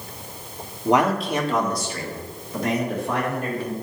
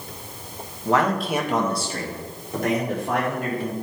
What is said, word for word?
While encamped on the strait, a band of five hundred